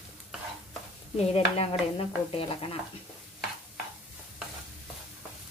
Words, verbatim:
ഇനി ഇതെല്ലാം കൂടെ ഒന്ന് കൂട്ടി ഇളക്കണം.